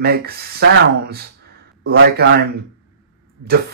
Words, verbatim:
make sounds like I'm def-